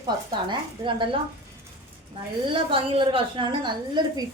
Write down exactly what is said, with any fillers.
ഫസ്റ്റാണ്. ഇത് കണ്ടല്ലോ, നല്ല ഭംഗിയുള്ളൊരു കളക്ഷനാണ്. നല്ലൊരു